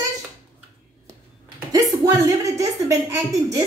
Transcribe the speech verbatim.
This one living a distance been acting dis